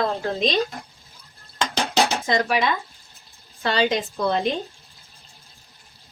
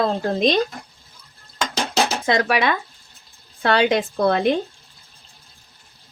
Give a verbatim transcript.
ఉంటుంది. సరిపడా సాల్ట్ వేసుకోవాలి.